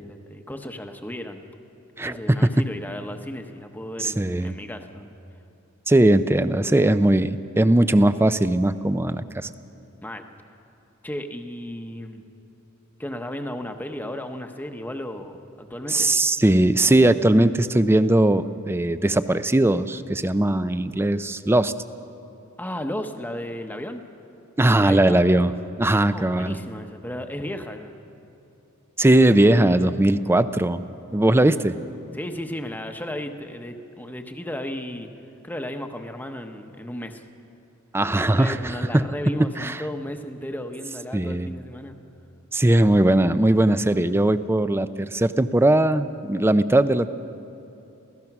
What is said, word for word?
el coso ya la subieron. Entonces no me sirve ir a verla al cine si la puedo ver en, en Sí, mi casa. sí, entiendo. Sí, es muy, es mucho más fácil y más cómodo en la casa. Mal. Che, ¿y qué onda? ¿Estás viendo alguna peli ahora, una serie o algo actualmente? Sí, sí, actualmente estoy viendo eh, Desaparecidos, que se llama en inglés Lost. Ah, Los, la del avión. Ah, la del avión. Ajá, Ah, cabal. buenísima esa, pero es vieja esa. Sí, es vieja, dos mil cuatro. ¿Vos la viste? Sí, sí, sí, me la, yo la vi de, de- de chiquita, la vi, creo que la vimos con mi hermano en, en un mes. Nos, Ajá. re- nos la revimos en todo un mes entero viéndola todo el fin de Sí. semana. Sí, es muy buena, muy buena serie. Yo voy por la tercera temporada, la mitad de la